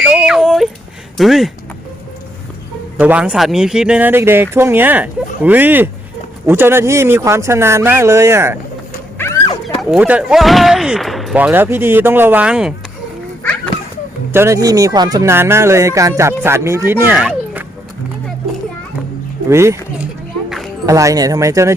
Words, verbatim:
โอ้ยเฮ้ยระวังสัตว์มีพิษด้วยนะเด็กๆช่วงเนี้ยอุ้ยอู้เจ้าหน้าที่มีความชำนาญมากเลยอ่ะอู้จะว้ายบอกแล้วพี่ดีต้องระวังเจ้าหน้าที่มีความชำนาญมากเลยในการจับสัตว์มีพิษเนี่ยอุ้ยอะไรเนี่ยทำไมเจ้าหน้า